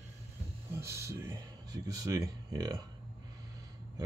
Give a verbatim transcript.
Let's see, as you can see, yeah.